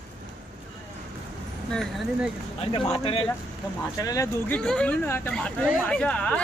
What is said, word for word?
नाही आणि नाही माताऱ्याला माताऱ्याला दोघी ढकलून ना त्या म्हाताऱ्या माझ्या